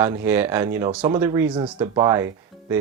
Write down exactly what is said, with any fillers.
down here, and you know, some of the reasons to buy